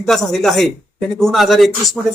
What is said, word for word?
झालेला आहे. त्यांनी दोन हजार एकवीस मध्ये